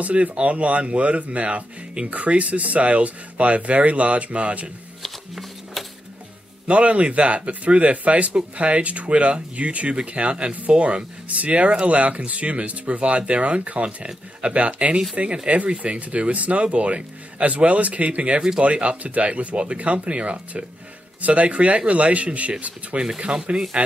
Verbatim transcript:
Positive online word of mouth increases sales by a very large margin. Not only that, but through their Facebook page, Twitter, YouTube account and forum, Sierra allow consumers to provide their own content about anything and everything to do with snowboarding, as well as keeping everybody up to date with what the company are up to. So they create relationships between the company and